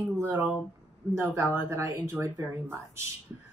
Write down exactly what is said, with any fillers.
little novella that I enjoyed very much.